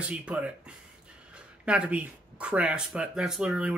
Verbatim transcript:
he put it. Not to be crass, but that's literally what